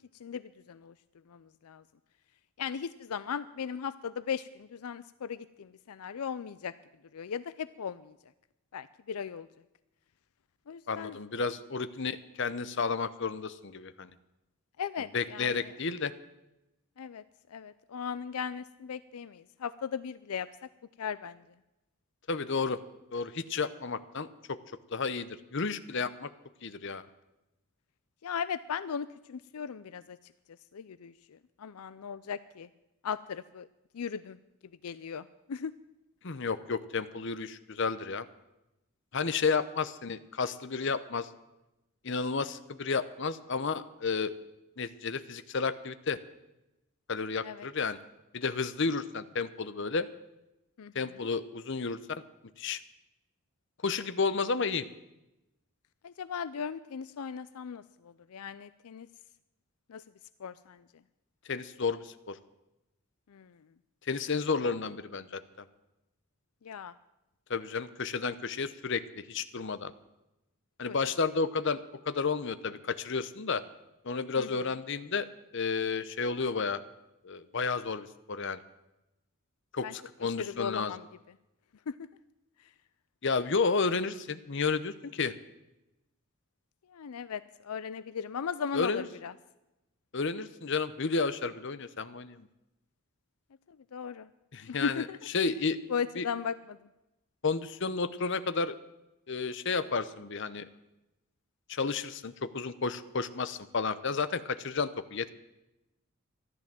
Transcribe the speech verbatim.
içinde bir düzen oluşturmamız lazım. Yani hiçbir zaman benim haftada beş gün düzenli spora gittiğim bir senaryo olmayacak gibi duruyor. Ya da hep olmayacak. Belki bir ay olacak. O yüzden... Anladım. Biraz o rutini kendin sağlamak zorundasın gibi hani. Evet. Bekleyerek yani. Değil de. Evet, evet. O anın gelmesini bekleyemeyiz. Haftada bir bile yapsak bu kâr bence. Tabii doğru. Doğru. Hiç yapmamaktan çok çok daha iyidir. Yürüyüş bile yapmak çok iyidir ya. Ya evet, ben de onu küçümsüyorum biraz açıkçası, yürüyüşü. Ama ne olacak ki? Alt tarafı yürüdüm gibi geliyor. Yok yok, tempolu yürüyüş güzeldir ya. Hani şey yapmaz seni, kaslı biri yapmaz, inanılmaz sıkı biri yapmaz ama e, neticede fiziksel aktivite kalori yaktırır evet. Yani. Bir de hızlı yürürsen tempolu böyle, Hı-hı. tempolu uzun yürürsen müthiş. Koşu gibi olmaz ama iyi. Acaba diyorum tenis oynasam nasıl olur? Yani tenis nasıl bir spor sence? Tenis zor bir spor. Hmm. Tenis en zorlarından biri bence hatta. Ya. Tabii canım, köşeden köşeye sürekli hiç durmadan. Hani evet. Başlarda o kadar o kadar olmuyor tabii, kaçırıyorsun da sonra biraz Hı. öğrendiğinde e, şey oluyor bayağı e, bayağı zor bir spor yani. Çok ben sıkı kondisyon lazım. Gibi. Ya yo, öğrenirsin. Niye öyle diyorsun ki? Yani evet, öğrenebilirim ama zaman Öğrenirsin. alır biraz. Öğrenirsin canım. Hülya Avşar bile oynuyor, sen mi oynayamıyorsun? E tabii doğru. Yani şey... Bu açıdan bakmadım. Kondisyonun oturana kadar e, şey yaparsın bir hani çalışırsın, çok uzun koş, koşmazsın falan filan. Zaten kaçıracaksın topu. Yet